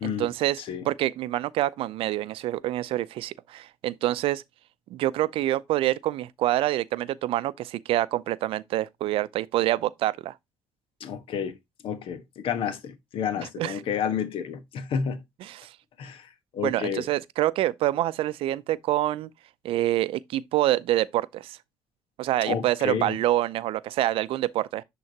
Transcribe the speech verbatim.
Mm, Entonces, sí. porque mi mano queda como en medio, en ese, en ese orificio. Entonces, yo creo que yo podría ir con mi escuadra directamente a tu mano que sí queda completamente descubierta y podría botarla. Ok, ok. Ganaste, ganaste, tengo que admitirlo. Bueno, Ok, entonces creo que podemos hacer el siguiente con eh, equipo de, de deportes. O sea, ya puede ok. ser balones o lo que sea, de algún deporte.